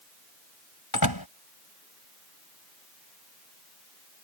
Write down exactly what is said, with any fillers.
(no speech)